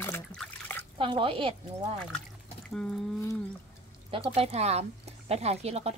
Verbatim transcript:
ทางร้อยเอ็ดหนูว่าอืมแล้วก็ไปถามไปถ่ายคลิปแล้วก็